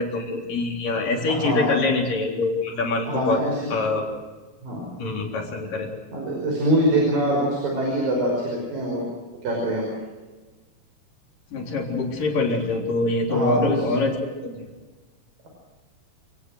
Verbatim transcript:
तो कुकिंग या ऐसे ही चीज़ें कर लेनी चाहिए जो मतलब मन को बहुत अ, हुँ, पसंद करे। अच्छा, बुक्स भी पढ़ लेते हो, तो ये तो और और अच्छी बात है।